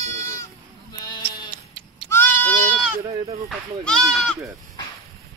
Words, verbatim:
এটা এটা এটা